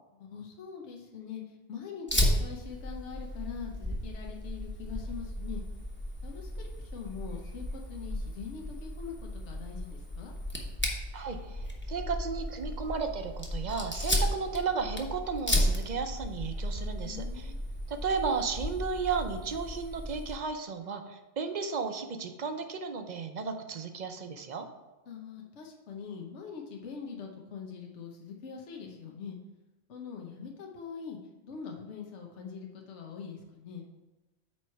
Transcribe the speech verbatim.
あの、そうですね。毎日使う習慣があるから続けられている気がしますね。サブスクリプションも生活に自然に溶け込むことが大事ですか？はい。生活に組み込まれていることや洗濯の手間が減ることも続けやすさに影響するんです。うーん。例えば新聞や日用品の定期配送は便利さを日々実感できるので長く続きやすいですよ。ああ、確かに毎日便利だと感じると続けやすいですよね。あの、やめた場合、どんな不便さを感じることが多いですかね？